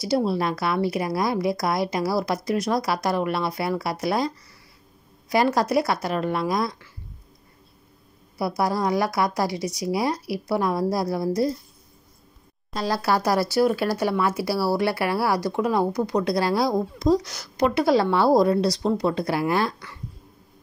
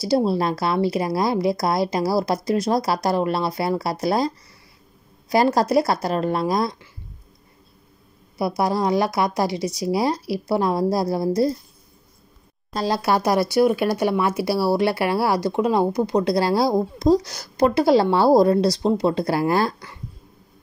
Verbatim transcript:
வச்சுட்டு உங்களுக்கு நான் காமிக்கிறேங்க. அப்படியே காயட்டேங்க. ஒரு பத்து நிமிஷமாக காத்தார விடலாங்க. ஃபேன் காற்றுல ஃபேன் காற்றுலேயே காத்தார விடலாங்க. இப்போ பாருங்கள் நல்லா காத்தாடிடுச்சுங்க. இப்போ நான் வந்து அதில் வந்து நல்லா காத்தார வச்சு ஒரு கிணத்துல மாற்றிட்டேங்க உருளைக்கிழங்கு. அது கூட நான் உப்பு போட்டுக்கிறேங்க. உப்பு பொட்டுக்கடல மாவு ஒரு ரெண்டு ஸ்பூன் போட்டுக்கிறேங்க.